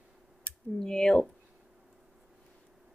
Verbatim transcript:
Yep.